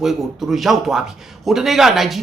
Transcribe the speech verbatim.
ပွဲကိုသူတို့ရောက်သွားပြီဟိုတနေ့ကနိုင်ကြီး